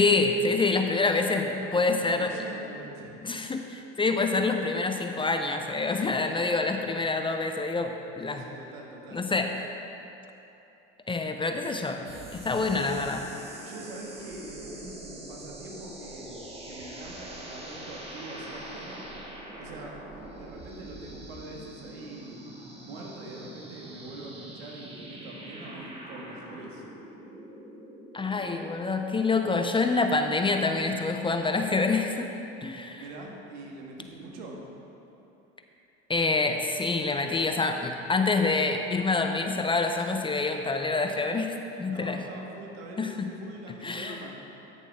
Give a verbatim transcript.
Sí, sí, sí, las primeras veces puede ser. Sí, puede ser los primeros cinco años, eh, O sea, no digo las primeras dos veces, digo las. No sé. Eh, pero qué sé yo. Está bueno, la verdad. Yo sabés que un pasatiempo que, que me encanta es la torta activa hacia afuera. O sea, de repente lo tengo un par de veces ahí muerto y de repente me vuelvo a pinchar y me meto a pleno y todo lo que es. Ay, boludo, qué loco. Yo en la pandemia también estuve jugando al ajedrez. Mirá, y le metiste mucho. Eh, sí, le metí, o sea, antes de irme a dormir cerraba los ojos y veía un tablero de ajedrez, literal. Trabajaba full, tal vez full en la computadora.